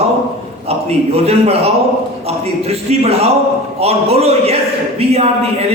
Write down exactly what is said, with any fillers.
अपनी योजन बढ़ाओ, अपनी दृष्टि बढ़ाओ और बोलो यस वी आर दी